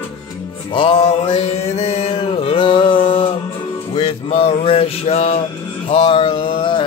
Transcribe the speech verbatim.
falling in love with Marisha Harlan.